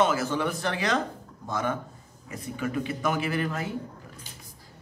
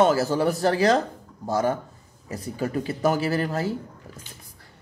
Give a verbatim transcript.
हो गया, सोलह में से चार गया बारह, इस इक्वल टू कितना हो गया मेरे भाई